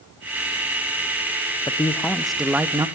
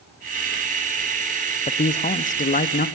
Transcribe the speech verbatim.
But these hands still lighten up.